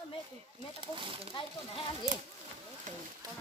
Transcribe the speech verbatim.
Mẹ mẹ ta cũng chỉ cần hai con này ăn đi.